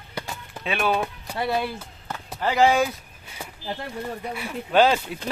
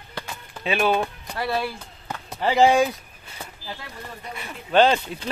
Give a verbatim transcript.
Hello, hi guys, hi guys, ऐसा ही बोलो, बस इतना।